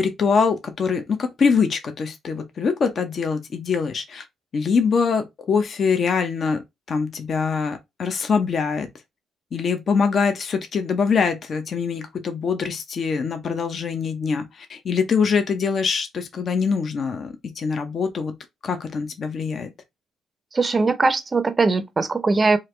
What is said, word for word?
ритуал, который, ну, как привычка. То есть ты вот привыкла так делать и делаешь, либо кофе реально там тебя расслабляет или помогает, всё-таки добавляет, э, тем не менее, какой-то бодрости на продолжение дня. Или ты уже это делаешь, то есть когда не нужно идти на работу, вот как это на тебя влияет? Слушай, мне кажется, вот опять же, поскольку я